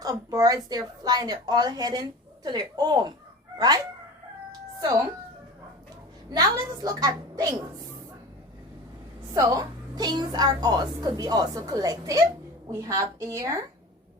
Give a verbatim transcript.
of birds, they're flying, they're all heading to their home, right? So now let us look at things. So things are us, could be also collective. We have air,